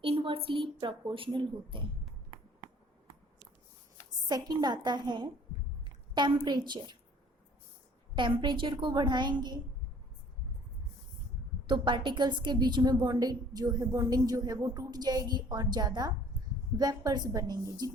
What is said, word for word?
Inversely proportional होते हैं। Second आता है टेम्परेचर। टेम्परेचर को बढ़ाएंगे तो पार्टिकल्स के बीच में बॉन्डिंग जो है बॉन्डिंग जो है वो टूट जाएगी और ज़्यादा वेपर्स बनेंगे।